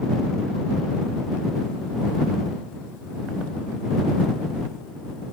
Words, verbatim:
(no speech)